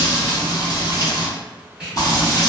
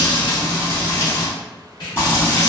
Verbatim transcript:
(no speech)